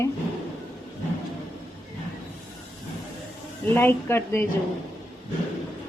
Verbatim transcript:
Like કરી દેજો।